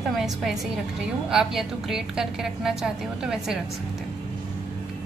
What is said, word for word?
तो मैं इसको ऐसे ही रख रही हूँ। आप या तो ग्रेट करके रखना चाहते हो तो वैसे रख सकते हो।